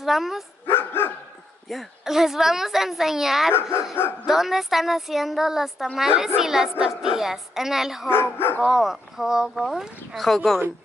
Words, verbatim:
Vamos, yeah. Les vamos a enseñar dónde están haciendo los tamales y las tortillas. En el jogón. Jogón. Jogón.